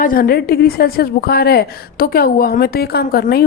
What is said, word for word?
आज hundred degree Celsius बुखार है तो क्या हुआ, हमें तो ये काम करना ही